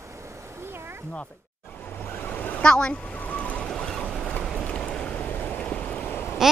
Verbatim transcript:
Here. Off it. Got one.